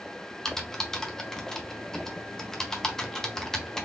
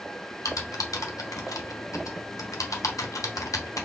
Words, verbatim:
(no speech)